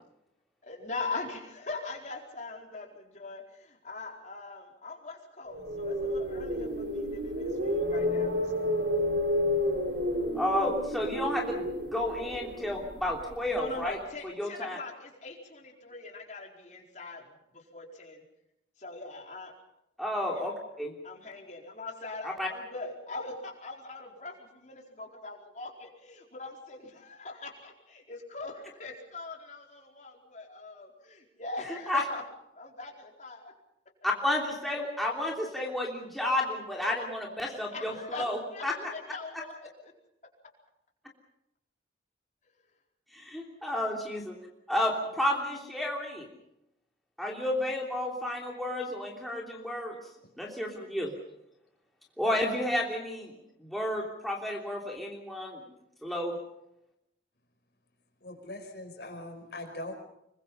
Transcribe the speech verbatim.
Now I got, I got time, Doctor Joy. I um I'm West Coast, so it's a little earlier for me than it is for you right now. Oh, so you don't have to go in till about twelve, no, no, right? No, ten, for your ten time. It's eight twenty-three, and I gotta be inside before ten. So yeah, I. Oh, okay. I'm hanging. I'm outside. I'm, right. I'm good. I was I was out of breath a few minutes ago because I was walking, but I'm sitting. It's cold. It's cold, and I was on a walk. But um, yeah, I'm back in the car. I wanted to say I wanted to say well you jogging, but I didn't want to mess up your flow. Oh Jesus. Uh, Prophetess Sherry, are you available? Final words or encouraging words? Let's hear from you. Or if you have any word, prophetic word for anyone, flow. Well, blessings. Um, I don't